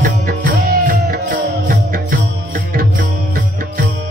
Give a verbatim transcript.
(no speech)